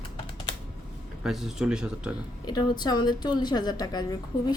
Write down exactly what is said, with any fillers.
Price হচ্ছে চল্লিশ হাজার টাকা। এটা হচ্ছে আমাদের চল্লিশ হাজার টাকা আসবে। খুবই